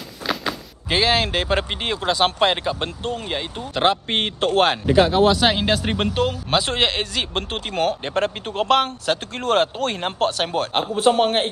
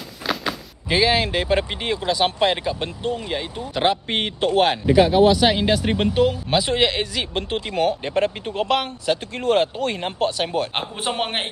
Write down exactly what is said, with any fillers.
Okay gang, daripada P D aku dah sampai dekat Bentong, iaitu Terapi Tok Wan, dekat kawasan industri Bentong. Masuk je exit Bentong Timur. Daripada pintu gerbang satu kilo lah, terus nampak signboard. Aku bersama dengan